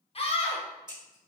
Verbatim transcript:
(no speech)